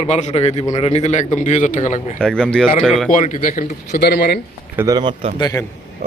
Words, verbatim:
বারোশো টাকায় দিব না, এটা নিতে একদম দুই হাজার টাকা লাগবে। একদম দুই হাজার টাকা কোয়ালিটি দেখেন, একটু ফেদারে মারেন, ফেদারে মারতাম দেখেন।